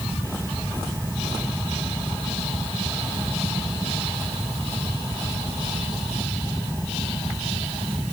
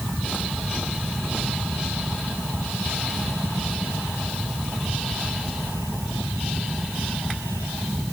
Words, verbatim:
(no speech)